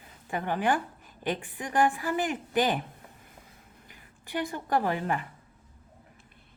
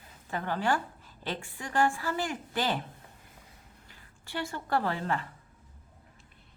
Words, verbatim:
자, 그러면 x가 삼일 때 최소값 얼마?